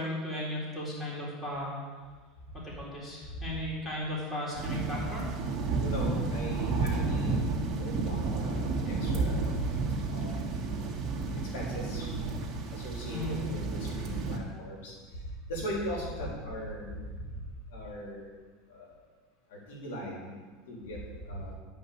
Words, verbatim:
going to any of those kind of uh, what they call this? Any kind of uh, streaming platform? No, I haven't. Extra expenses associated with the streaming platforms. That's why we also cut our our uh, our T V line to get uh,